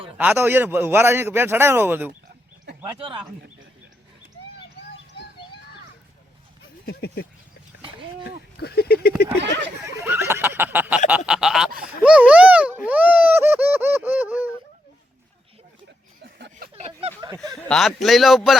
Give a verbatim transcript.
આ તો એ ઉભા રાખીને પેન્ટ ચડાવ્યો બધું વાચો રાખ હાથ લઈ લો ઉપર